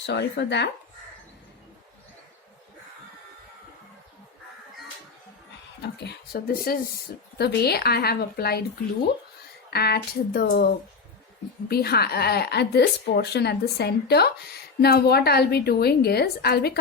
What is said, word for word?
Sorry for that. Okay, so this is the way I have applied glue at the behind uh, at this portion at the center. Now what I'll be doing is I'll be